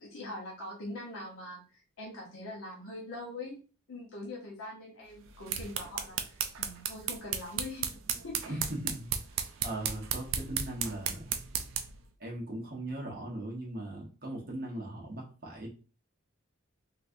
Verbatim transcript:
Tụi chị hỏi là có tính năng nào mà em cảm thấy là làm hơi lâu ấy, tốn nhiều thời gian nên em cố tình bảo họ là ừ, thôi không cần lắm đi. Ờ, có cái tính năng là em cũng không nhớ rõ nữa, nhưng mà có một tính năng là họ bắt phải